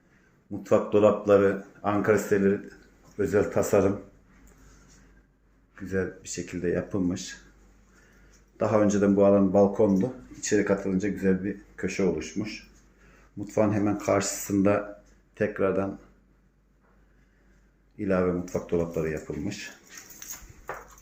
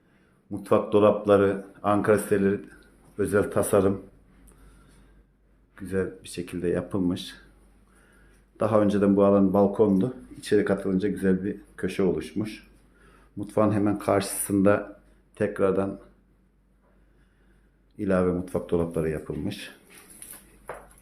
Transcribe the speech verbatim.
Mutfak dolapları, Ankara siteleri özel tasarım. Güzel bir şekilde yapılmış. Daha önceden bu alan balkondu. İçeri katılınca güzel bir köşe oluşmuş. Mutfağın hemen karşısında tekrardan ilave mutfak dolapları yapılmış.